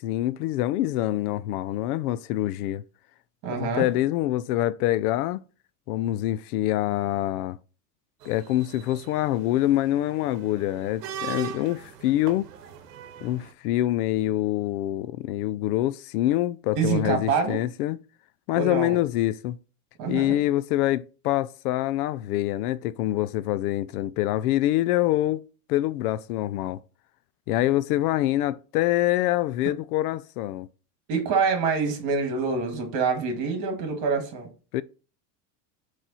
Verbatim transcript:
Simples, é um exame normal, não é uma cirurgia. Aham. Cateterismo você vai pegar, vamos enfiar. É como se fosse uma agulha, mas não é uma agulha. É, é um fio, um fio meio, meio grossinho para ter uma Desencapado? resistência. Mais Ou ou não? menos isso. E Aham. você vai passar na veia, né? Tem como você fazer entrando pela virilha ou pelo braço normal. E aí você vai indo até a veia do coração. E qual é mais menos doloroso, pela virilha ou pelo coração?